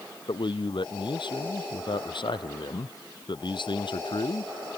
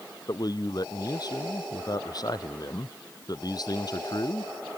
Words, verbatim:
But will you let me assume, without reciting them, that these things are true?